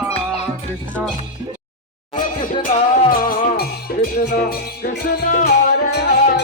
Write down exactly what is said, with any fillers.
Krishna Krishna Krishna Krishna Hare